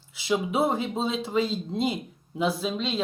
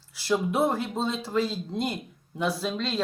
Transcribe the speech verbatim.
щоб довгі були твої дні на землі,